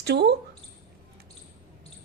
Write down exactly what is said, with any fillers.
to